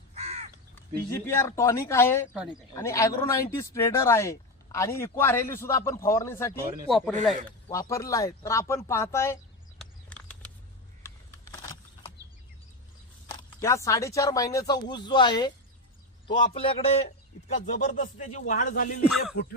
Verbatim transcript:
PGPR tonic आहे tonic आहे आणि अॅग्रो नाईन्टी स्प्रेडर आहे आणि इको आरएलई सुद्धा आपण फवारणीसाठी वापरलेला आहे वापरलेला आहे तर आपण पाहताय या साडेचार महिन्याचा ऊस जो आहे तो आपल्याकडे इतका जबरदस्त त्याची वाढ झालेली आहे.